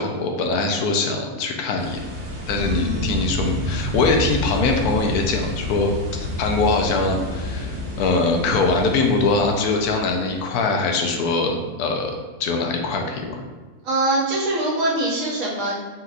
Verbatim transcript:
我本来说想去看一眼，但是你听你说，我也听旁边朋友也讲说，韩国好像呃可玩的并不多，好像只有江南那一块，还是说呃只有哪一块可以玩？呃，就是如果你是什么